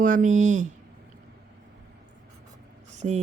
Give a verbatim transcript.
ตัวมีสี่